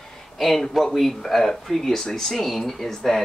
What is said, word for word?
And what we've uh, previously seen is that